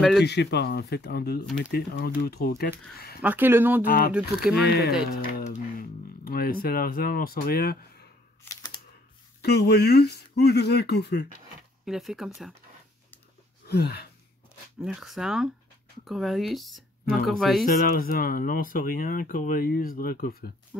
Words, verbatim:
Ne le... trichez pas, hein. Faites un, deux, mettez un, deux, trois, quatre. Marquez le nom du, Après, de Pokémon peut-être. Euh, ouais, ça n'a rien, on sent rien. Corvalius ou Dracofeu. Il a fait comme ça. Mersin, Corvalius. Non, non Corvalius. C'est Salarzin, Lance-Rien, Corvalius, Dracofeu.